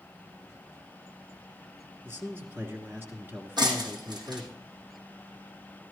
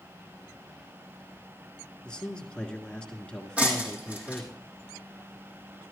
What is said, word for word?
The scenes of pleasure lasted until the fall of eighteen thirty.